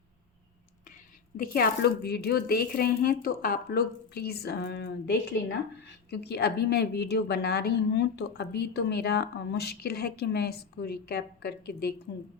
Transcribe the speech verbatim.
देखिए, आप लोग वीडियो देख रहे हैं तो आप लोग प्लीज़ देख लेना, क्योंकि अभी मैं वीडियो बना रही हूँ तो अभी तो मेरा मुश्किल है कि मैं इसको रिकैप करके देखूँ